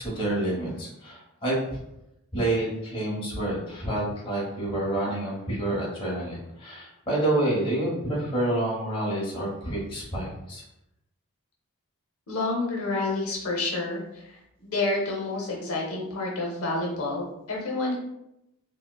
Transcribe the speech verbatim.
to their limits. I've played games where it felt like we were running on pure adrenaline. By the way, do you prefer long rallies or quick spikes? Long rallies for sure. They're the most exciting part of volleyball. Everyone